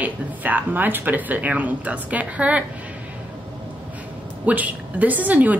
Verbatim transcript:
that much, but if an animal does get hurt, which this is a new